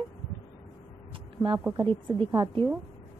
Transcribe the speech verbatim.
मैं आपको करीब से दिखाती हूँ।